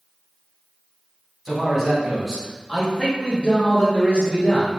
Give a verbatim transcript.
So far as that goes, I think we've done all that there is to be done.